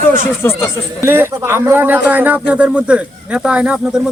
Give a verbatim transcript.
সুস্থ আমরা নেতা আইনা আপনাদের মধ্যে নেতা আইনা আপনাদের মধ্যে